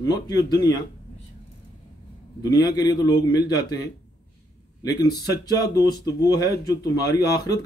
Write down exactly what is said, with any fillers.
Not your दुनिया। दुनिया के लिए तो लोग मिल जाते हैं, लेकिन सच्चा दोस्त वो है जो तुम्हारी आखिरत